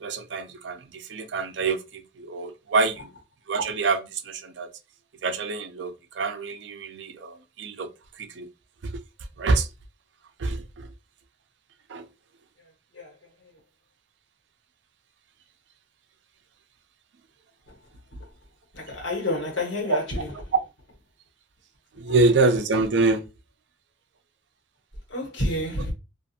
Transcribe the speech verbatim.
That sometimes you can the feeling can die of quickly, or why you you actually have this notion that if you're actually in love, you can't really really um, heal up quickly, right? Yeah, I can hear you. I can, are you done? I can hear you actually. Yeah, that's it. I'm doing. Okay.